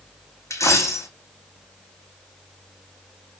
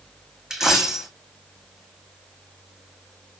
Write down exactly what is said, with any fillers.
(no speech)